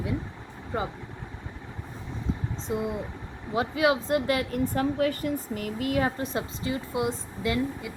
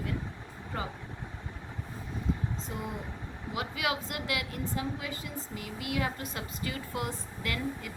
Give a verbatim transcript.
problem. So what we observed that in some questions maybe you have to substitute first, then it